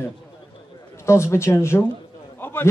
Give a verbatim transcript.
Kto zwyciężył?